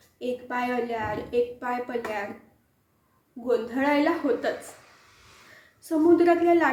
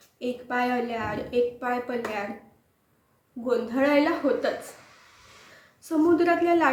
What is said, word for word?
एक पाय अल्याड एक पाय पल्याड गोंधळायला होतच. समुद्रातल्या